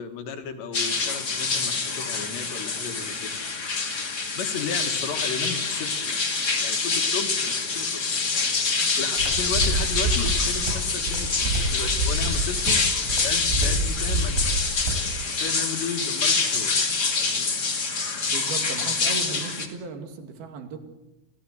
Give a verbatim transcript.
مدرب او ثلاث سنين مع شركه اعلانات ولا حاجه زي كده. بس اللعب الصراحه اللي ما بتكسبش يعني كل التوب عشان دلوقتي لحد دلوقتي محتاج مسلسل كده دلوقتي وانا مسلسل لازم لازم فاهم فاهم اعمل ايه بالماركت بالظبط. انا عايز اول نص كده نص الدفاع عندكم